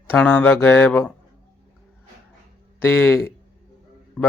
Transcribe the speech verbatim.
ਥਣਾ ਦਾ gap ਤੇ